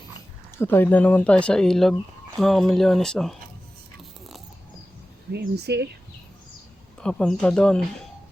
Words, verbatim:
Tatawid na naman tayo sa ilog, mga kamilyonis. Oh. B M C. Papunta doon.